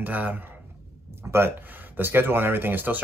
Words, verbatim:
And, um, but the schedule and everything is still